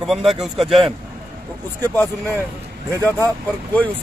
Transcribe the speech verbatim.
प्रबंधक है उसका जैन, तो उसके पास उन्होंने भेजा था, पर कोई